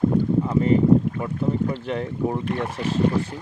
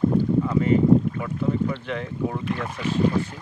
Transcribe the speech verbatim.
আমি প্রাথমিক পর্যায়ে গরু দিয়ে চাষ করছি।